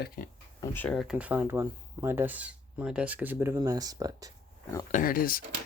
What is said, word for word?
Okay, I'm sure I can find one. My desk, my desk is a bit of a mess, but oh, there it is.